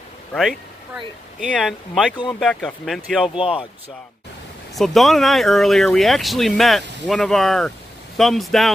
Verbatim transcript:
right? Right. And Michael and Becca from N T L Vlogs. Um, so Dawn and I earlier, we actually met one of our thumbs down